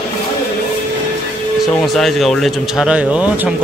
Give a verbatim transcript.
송어 사이즈가 원래 좀 자라요. 참고